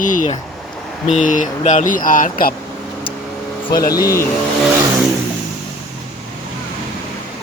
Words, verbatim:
ที่มี Rally Art กับ Ferrari